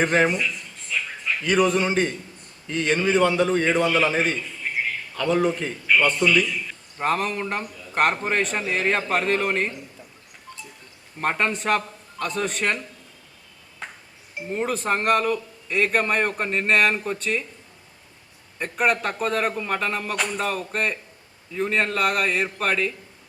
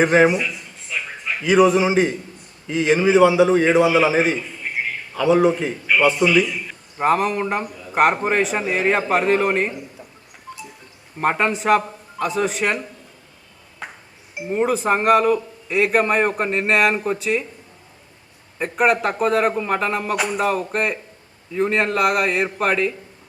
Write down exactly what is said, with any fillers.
నిర్ణయము ఈ రోజు నుండి ఈ ఎనిమిది వందలు ఏడు వందలు అనేది అమల్లోకి వస్తుంది. రామగుండం కార్పొరేషన్ ఏరియా పరిధిలోని మటన్ షాప్ అసోసియేషన్ మూడు సంఘాలు ఏకమై ఒక నిర్ణయానికి వచ్చి ఎక్కడ తక్కువ ధరకు మటన్ అమ్మకుండా ఒకే యూనియన్ లాగా ఏర్పడి